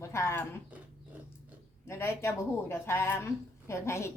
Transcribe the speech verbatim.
บ่ถามแล้วได้เจ้าบ่ฮู้เจ้าถามเชิญให้